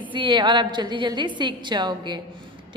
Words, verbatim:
Easy है और आप जल्दी जल्दी सीख जाओगे।